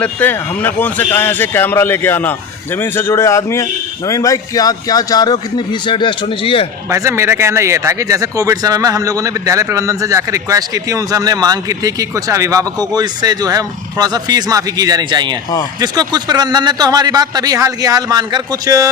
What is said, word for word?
लेते हैं। हमने कौन से कहा ऐसे कैमरा लेके आना, ज़मीन से जुड़े आदमी है। नवीन भाई क्या क्या चाह रहे हो, कितनी फीस एडजस्ट होनी चाहिए? भाई साहब मेरा कहना ये था कि जैसे कोविड समय में हम लोगों ने विद्यालय प्रबंधन से जाकर रिक्वेस्ट की थी, उनसे हमने मांग की थी कि कुछ अभिभावकों को इससे जो है थोड़ा सा फीस माफ़ी की जानी चाहिए। हाँ। जिसको कुछ प्रबंधन ने तो हमारी बात तभी हाल की हाल मानकर कुछ